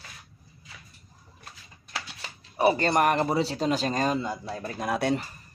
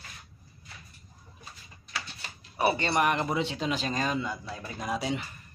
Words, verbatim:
Okay mga kaburuts, ito na siya ngayon at naibalik na natin.